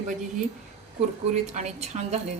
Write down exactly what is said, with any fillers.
भजी ही कुरकुरीत आणि छान झालेली